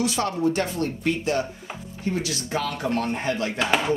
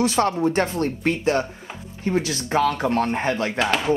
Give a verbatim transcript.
Goose Faba would definitely beat the... He would just gonk him on the head like that. Boom.